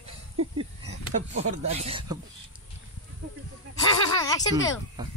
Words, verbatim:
Por that. Action go.